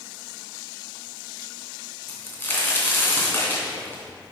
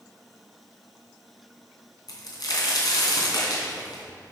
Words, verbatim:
(no speech)